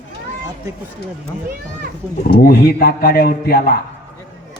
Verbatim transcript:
रोहित आखाड्यावरती आला.